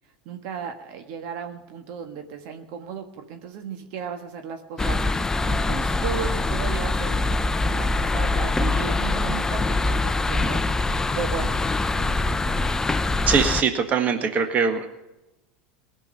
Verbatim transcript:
nunca llegar a un punto donde te sea incómodo, porque entonces ni siquiera vas a hacer las cosas. Sí, sí, sí, totalmente. Creo que